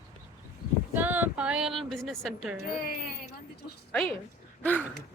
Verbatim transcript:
Payal business centre I